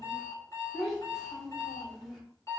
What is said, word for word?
Night time.